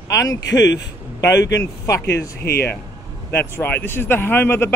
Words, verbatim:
Uncouth bogan fuckers here. That's right, this is the home of the